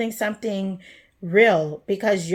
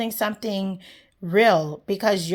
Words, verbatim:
something real, because